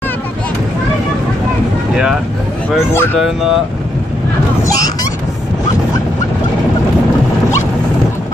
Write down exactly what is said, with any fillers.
Ja, får jag gå där?